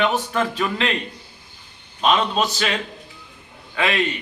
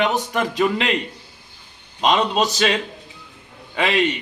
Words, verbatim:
ব্যবস্থার জন্যেই ভারতবর্ষের এই